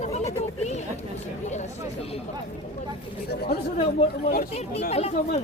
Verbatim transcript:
Ano sa mo? Ano sa mo?